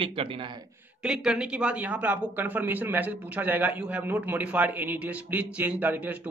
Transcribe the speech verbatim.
Click कर देना है। क्लिक करने के बाद यहाँ पर आपको कंफर्मेशन मैसेज पूछा जाएगा, you have not modified any details, please change the details to